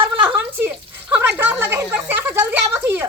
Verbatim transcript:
वाला हम छी हमरा डर लगे हिनकर से जल्दी आबत हिय